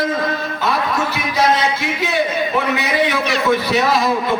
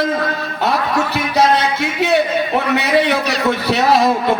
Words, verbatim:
आपको चिंता नहीं कीजिए और मेरे योग्य कोई सेवा हो तो